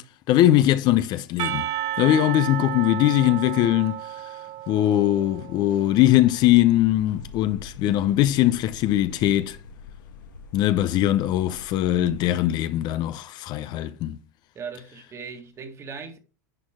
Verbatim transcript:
Da will ich mich jetzt noch nicht festlegen. Da will ich auch ein bisschen gucken, wie die sich entwickeln, wo, wo die hinziehen und wir noch ein bisschen Flexibilität, ne, basierend auf äh, deren Leben da noch frei halten. Ja, das verstehe ich. Ich denke, vielleicht